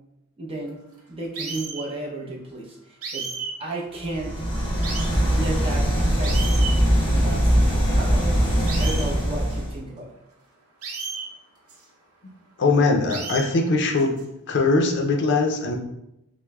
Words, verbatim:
then they can do whatever they please. But I can't let that affect me. I don't know what you think about it. Oh man, uh, I think we should curse a bit less and